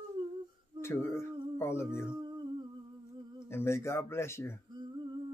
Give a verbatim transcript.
to all of you. And may God bless you.